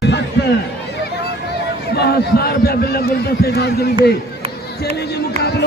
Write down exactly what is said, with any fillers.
बहुत सार रुपया बिल्ला गुलदस्ते खास करी पे चलेंगे मुकाबले।